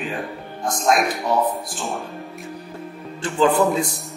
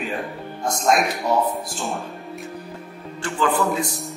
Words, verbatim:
here a slide of stomata. To perform this